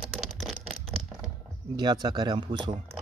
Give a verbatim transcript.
Gheața care am pus-o